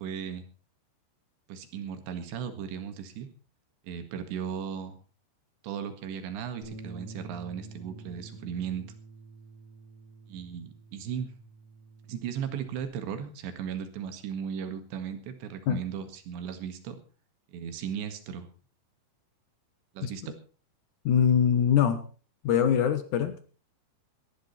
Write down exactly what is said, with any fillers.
fue pues inmortalizado, podríamos decir. Eh, perdió todo lo que había ganado y se quedó encerrado en este bucle de sufrimiento. Y, y sí, si tienes una película de terror, o sea, cambiando el tema así muy abruptamente, te Ah, recomiendo, si no la has visto, eh, Siniestro. ¿La has visto? mm, no, voy a mirar, espera.